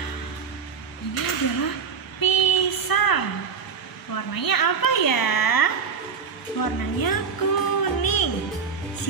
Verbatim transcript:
Ini adalah pisang. Warnanya apa ya? Warnanya kuning.